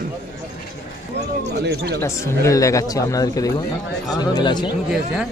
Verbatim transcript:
একটা সিঙ্গেল দেখাচ্ছি আপনাদেরকে, দেখুন সিঙ্গেল আছে।